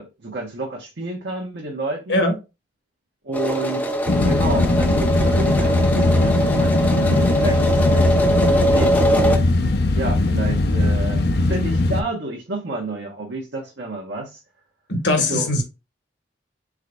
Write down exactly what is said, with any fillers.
so ganz locker spielen kann mit den Leuten. Ja. Und genau. Ja, vielleicht äh, finde ich dadurch nochmal neue Hobbys, das wäre mal was. Das also, ist ein